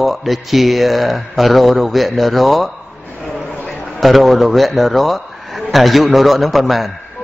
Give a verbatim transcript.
để chia rô đồ viện nở rô rô đồ viện nở rô à dụ nở rô nướng phần màn